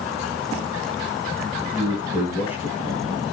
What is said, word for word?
You would play what?